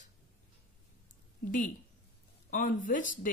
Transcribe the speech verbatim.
D. On which day